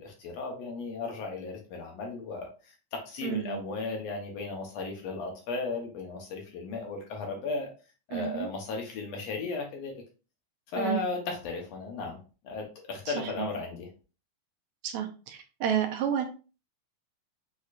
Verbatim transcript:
الاغتراب يعني أرجع إلى رتم العمل وتقسيم إمم، الأموال يعني بين مصاريف للأطفال، بين مصاريف للماء والكهرباء، آآ، اهم، مصاريف للمشاريع كذلك، إمم، فتختلف هنا نعم، ات اختلف صحيح، الأمر عندي. صح. آآ هو